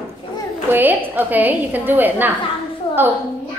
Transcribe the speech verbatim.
Wait, okay, you can do it now. Oh,